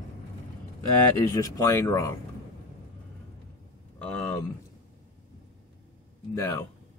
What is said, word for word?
That is just plain wrong. Um, no.